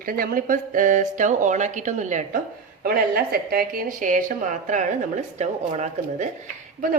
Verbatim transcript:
നമ്മളിപ്പോൾ stove on ആക്കിയിട്ടൊന്നുമില്ല കേട്ടോ. നമ്മളെല്ലാം സെറ്റാക്കിയതിന് ശേഷം മാത്രമാണ് നമ്മൾ സ്റ്റൗ ഓൺ ആക്കുന്നത്. ഇപ്പോൾ